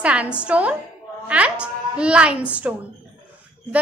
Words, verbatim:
sandstone and limestone.